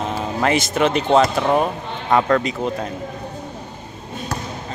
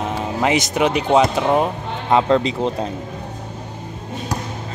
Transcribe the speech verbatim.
Uh, Maestro de Cuatro, Upper Bicutan.